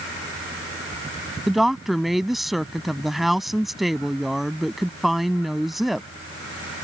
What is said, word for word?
The doctor made the circuit of the house and stable yard, but could find no Zip.